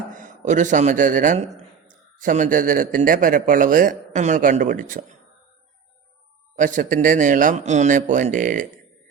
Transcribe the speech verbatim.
ഒരു സമചതുരം സമചതുരത്തിൻ്റെ പരപ്പളവ് നമ്മൾ കണ്ടുപിടിച്ചു. വശത്തിൻ്റെ നീളം മൂന്ന് പോയിൻറ്റ് ഏഴ്.